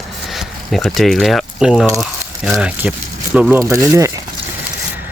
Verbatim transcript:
นี่ก็เจออีกแล้วหนึ่งหน่ออ่าเก็บรวบรวมไปเรื่อย